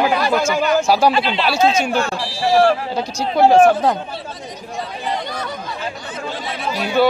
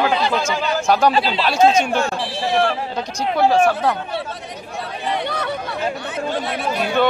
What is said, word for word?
সাদ্দাম দেখুন বালি খেলছেন, দেখুন এটা কি ঠিক করলো সাদ্দাম? কিন্তু